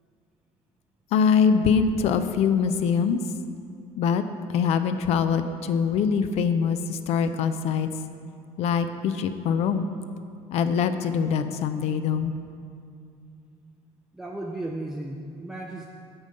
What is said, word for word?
I've been to a few museums, but I haven't traveled to really famous historical sites like Egypt or Rome. I'd love to do that someday though. That would be amazing. Imagine